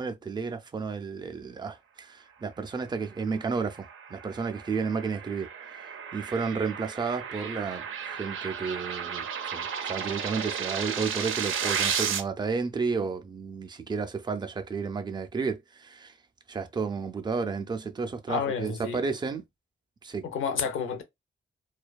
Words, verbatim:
el telégrafo, no, el, el ah, las personas esta que el mecanógrafo, las personas que escribían en máquina de escribir, y fueron reemplazadas por la gente que, que ya directamente hoy por hoy se lo puede conocer como data entry, o ni siquiera hace falta ya escribir en máquina de escribir, ya es todo con computadoras. Entonces todos esos trabajos ah, bien, que sí. desaparecen se... o, como, o sea, como